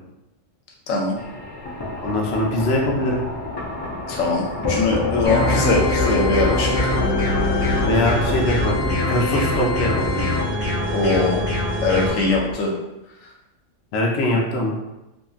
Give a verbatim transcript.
Tamam. Ondan sonra pizza yapabilirim. Tamam. Şunu o zaman pizza, pizza yapmaya yaklaşık. Veya şey de yapabilirim. Köz tavuk yapabilirim. Ooo. Erken yaptı. Erken yaptı ama.